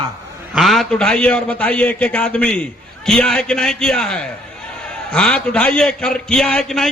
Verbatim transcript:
हाथ उठाइए और बताइए एक एक आदमी, किया है कि नहीं किया है? हाथ उठाइए, कर किया है कि नहीं?